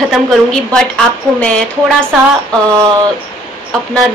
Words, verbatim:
ख़त्म करूँगी, बट आपको मैं थोड़ा सा आ, अपना